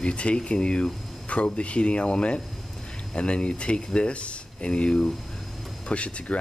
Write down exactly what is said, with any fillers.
You take and you probe the heating element, and then you take this and you push it to ground.